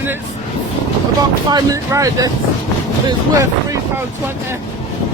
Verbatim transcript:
It's about five minute ride this, but it's worth three pounds twenty.